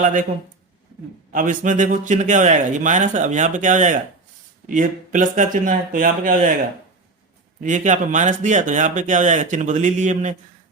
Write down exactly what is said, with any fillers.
देखो अब इसमें देखो चिन्ह क्या हो जाएगा, ये माइनस है, अब यहाँ पे क्या हो जाएगा, ये प्लस का चिन्ह है तो यहाँ पे क्या हो जाएगा, ये क्या पे माइनस दिया तो यहाँ पे क्या हो जाएगा, चिन्ह बदली लिए हमने,